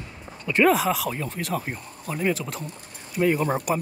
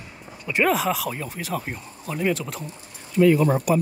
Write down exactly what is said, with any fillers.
我觉得还好用，非常好用。往那边走不通，那边有个门关。